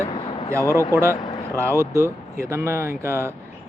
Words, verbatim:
ఎవరో కూడా రావద్దు. ఏదన్నా ఇంకా